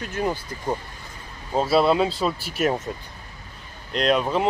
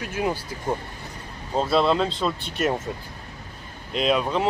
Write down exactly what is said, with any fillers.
Du nom, c'était quoi? On regardera même sur le ticket en fait. Et euh, vraiment